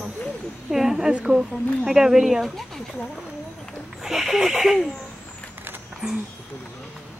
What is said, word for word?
Yeah, that's cool. I got a video.